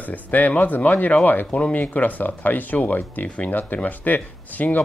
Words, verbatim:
ですね。まずマニラはエコノミークラスは対象外っていう風になっておりまして、シンガ